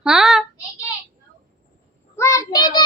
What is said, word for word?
हा